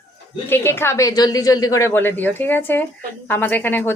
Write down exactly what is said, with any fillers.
কে কে খাবে জলদি জলদি করে বলে দিও, ঠিক আছে? আমাদের এখানে